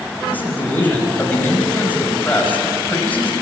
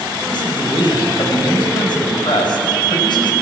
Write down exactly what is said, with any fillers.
Consider the movement of the instruments of the brass, producing